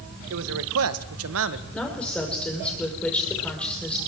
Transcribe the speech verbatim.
It was a request, uchamami. Not the substance with which the consciousness